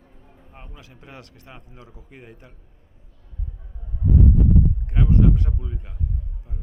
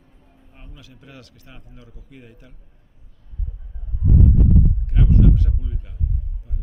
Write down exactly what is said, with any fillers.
a algunas empresas que están haciendo recogida y tal. Creamos una empresa pública.